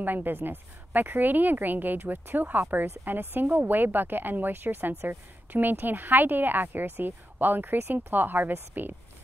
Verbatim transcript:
combine business by creating a grain gauge with two hoppers and a single weigh bucket and moisture sensor to maintain high data accuracy while increasing plot harvest speed.